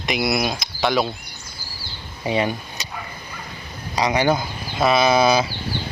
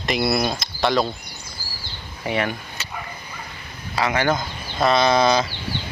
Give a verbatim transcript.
ting talong. Ayan. Ang ano, ah uh,